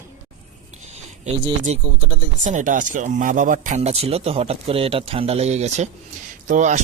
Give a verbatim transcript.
এই যে যে কবুতরটা দেখতেছেন এটা আজকে মা বাবার ঠান্ডা ছিল, তো হঠাৎ করে এটা ঠান্ডা লেগে গেছে। তো